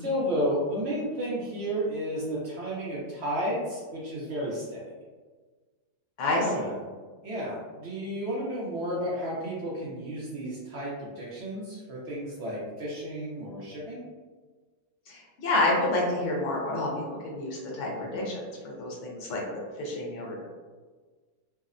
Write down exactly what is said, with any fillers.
Still, though, the main thing here is the timing of tides, which is very steady. I see. Now, yeah, do you want to know more about how people can use these tide predictions for things like fishing or shipping? Yeah, I would like to hear more about how people can use the tide predictions for those things like the fishing or